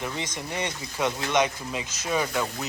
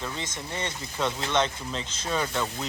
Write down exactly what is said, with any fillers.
The reason is because we like to make sure that we